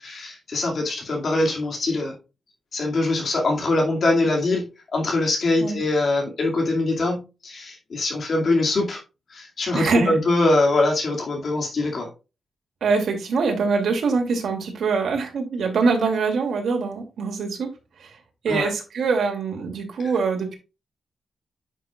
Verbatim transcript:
C'est ça, en fait, je te fais un parallèle sur mon style, heu, c'est un peu jouer sur ça, entre la montagne et la ville, entre le skate Ouais. et heu et le côté militant et si on fait un peu une soupe, tu retrouves un peu, heu, voilà, tu retrouves un peu mon style, quoi. Ouais, effectivement, il y a pas mal de choses, hein, qui sont un petit peu, heu il y a pas mal d'ingrédients, on va dire, dans dans cette soupe et Ouais. est-ce que, hem, du coup, heu, depuis